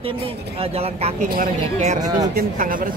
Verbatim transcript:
Ini uh, jalan kaki kemarin nyeker, itu mungkin tanggapannya